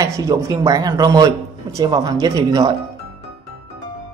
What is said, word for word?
Sử dụng phiên bản Android mười. Mình sẽ vào phần giới thiệu điện thoại.